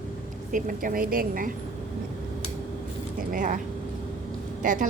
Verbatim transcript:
ซิปมันจะไม่เด้งนะเห็นไหมคะแต่ถ้า